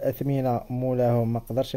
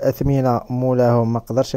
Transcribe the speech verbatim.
اثمنه مولاهم ما قدرش